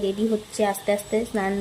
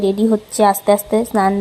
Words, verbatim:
ready হচ্ছে আস্তে আস্তে স্নান